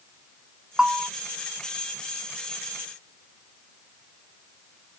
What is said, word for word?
(no speech)